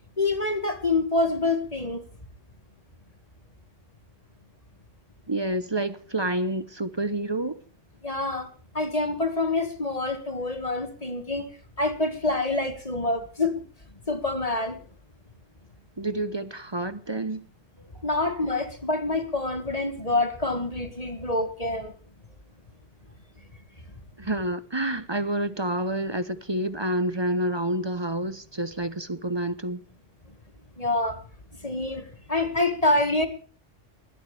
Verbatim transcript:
even the impossible things. Yes, like flying superhero. Yeah, I jumped from a small tool once thinking I could fly like Suma- Superman. Did you get hurt then? Not much, but my confidence got completely broken. I wore a towel as a cape and ran around the house just like a Superman too. Yeah, same. And I tied it